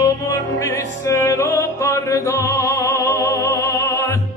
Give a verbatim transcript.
Omul mi se lo pardon.